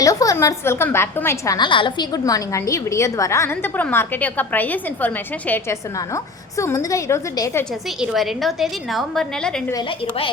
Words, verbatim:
Hello farmers, welcome back to my channel. All of you good morning అండి. ఈ video ద్వారా Anantapuram market యొక్క prices information share చేస్తున్నాను. So ముందుగా ఈరోజు డేట్ వచ్చేసి ఇరవై రెండవ తేదీ నవంబర్ నెల రెండు వేల ఇరవై